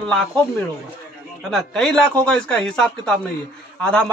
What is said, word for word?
लाखों में होगा, है ना, कई लाख होगा, इसका हिसाब किताब नहीं है। आधा